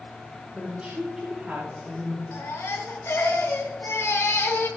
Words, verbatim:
The chicken has wings.